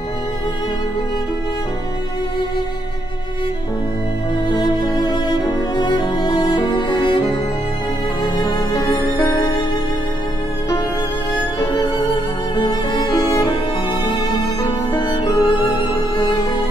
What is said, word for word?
(no speech)